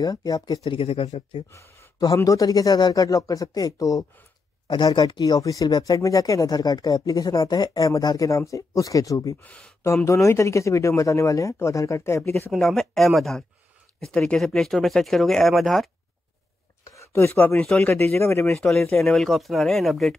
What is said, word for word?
कि आप किस तरीके से कर सकते हो। तो हम दो तरीके से आधार कार्ड लॉक कर सकते हैं। एक तो आधार कार्ड की ऑफिशियल वेबसाइट में जाके आधार कार्ड का एप्लीकेशन आता है एम आधार के नाम से, उसके थ्रू भी। तो हम दोनों ही तरीके से वीडियो में बताने वाले हैं। तो आधार कार्ड का एप्लीकेशन का नाम है एम आधार। इस तरीके से प्ले स्टोर में सर्च करोगे एम आधार, तो इसको आप इंस्टॉल कर दीजिएगा। मेरे में इंस्टॉलेशन एनेबल का ऑप्शन आ रहा है एंड अपडेट